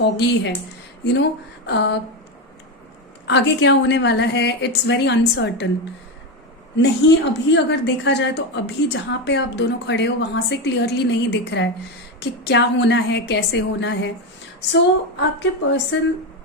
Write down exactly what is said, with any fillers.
Foggy है, you know आगे क्या होने वाला है, इट्स वेरी अनसर्टन। नहीं, अभी अगर देखा जाए तो अभी जहां पे आप दोनों खड़े हो वहां से क्लियरली नहीं दिख रहा है कि क्या होना है, कैसे होना है। सो so, आपके पर्सन